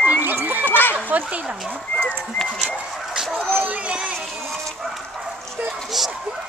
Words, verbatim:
Konti lang.